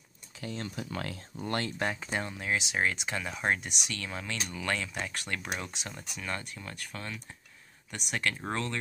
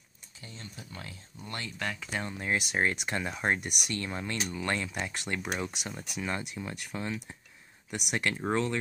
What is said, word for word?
Okay, and put my light back down there. Sorry, it's kind of hard to see. My main lamp actually broke, so that's not too much fun. The second roller